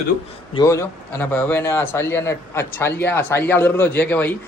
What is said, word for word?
જોવો જો. અને ભાઈ હવે એને આ સાલિયાને આ છાલિયા આ સાલિયા જે કહેવાય